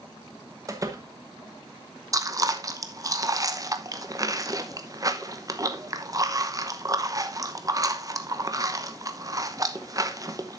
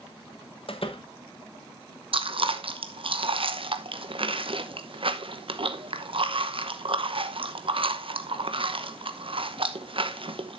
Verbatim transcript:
(no speech)